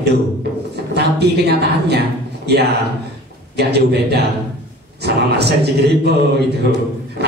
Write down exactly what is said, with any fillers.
Duh. Tapi kenyataannya ya gak jauh beda sama Marcel Ciglipo gitu.